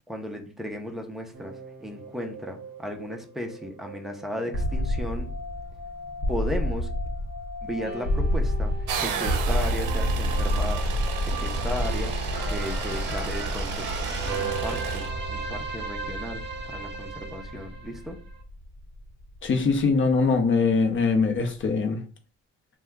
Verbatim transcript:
cuando le entreguemos las muestras, encuentra alguna especie amenazada de extinción, podemos enviar la propuesta de que esta área sea conservada, de que esta área se, se declare de pronto un parque, un parque regional para la conservación. ¿Listo? Sí, sí, sí, no, no, no, me, me, me, este,